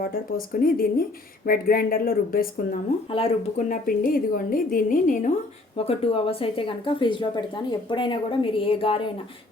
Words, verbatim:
Water పోసుకుని దీన్ని wet గ్రైండర్లో రుబ్బేసుకుందాము. అలా రుబ్బుకున్న పిండి ఇదిగోండి. దీన్ని నేను ఒక టూ అవర్స్ అయితే కనుక ఫ్రిడ్జ్లో పెడతాను. ఎప్పుడైనా కూడా మీరు ఏ గారైనా